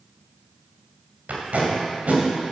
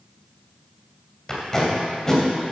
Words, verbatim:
(no speech)